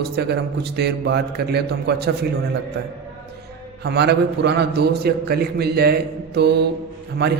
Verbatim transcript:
उससे अगर हम कुछ देर बात कर ले तो हमको अच्छा फील होने लगता है। हमारा कोई पुराना दोस्त या कलीग मिल जाए तो हमारी